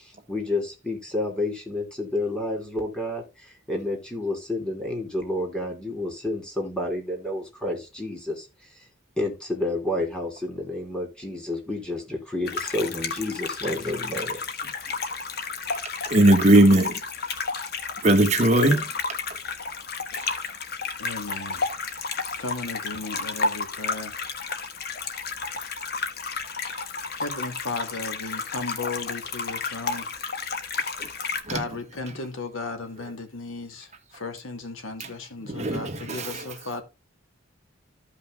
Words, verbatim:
We just speak salvation into their lives, Lord God, and that you will send an angel, Lord God. You will send somebody that knows Christ Jesus into that White House in the name of Jesus. We just decree it so in Jesus' name, amen. In agreement. Brother Troy? Amen. Come in agreement with every prayer. Heavenly Father, we come boldly to your throne. God, repentant, O God, on bended knees, for our sins and transgressions, O God, forgive us, O God.